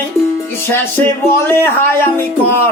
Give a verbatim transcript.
শেষে বলে হাই আমি কর